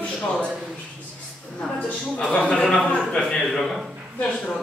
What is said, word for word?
w szkole. A was na żona pewnie jest droga? Też droga.